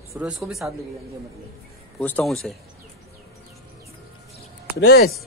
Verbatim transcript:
सुरेश को भी साथ लेके जाएंगे, मतलब पूछता हूँ उसे। सुरेश